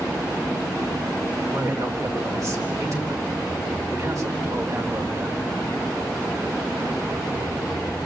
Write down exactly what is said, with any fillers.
When it got nevertheless, he did the castle fall down over them.